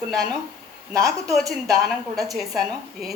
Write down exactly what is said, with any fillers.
నాకు తోచిన దానం కూడా చేశాను. ఏం